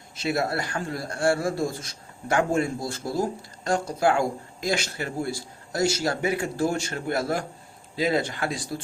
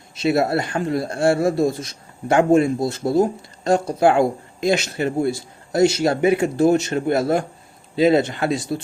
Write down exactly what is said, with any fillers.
Şega elhamdülillah erladosuş dabolin boluş bolu. Aqta'u eş herbuiz. Ay şega berkat doğuş herbu Allah. Yelece hadis tut.